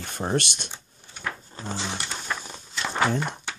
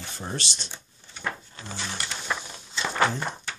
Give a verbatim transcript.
first. Um, and